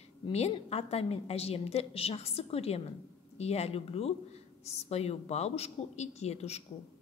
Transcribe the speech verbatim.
Мен ата мен әжемді жақсы көремін. Я люблю свою бабушку и дедушку.